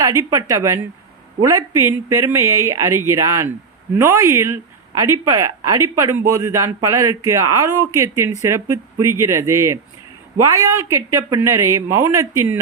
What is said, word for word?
அடிப்பட்டவன் உழைப்பின் பெருமையை அறிகிறான். நோயில் அடிப்ப அடிப்படும் போதுதான் பலருக்கு ஆரோக்கியத்தின் சிறப்பு புரிகிறது. வாயால் கெட்ட பின்னரே மௌனத்தின்